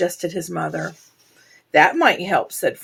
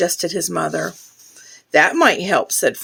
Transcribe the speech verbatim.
suggested his mother. That might help, said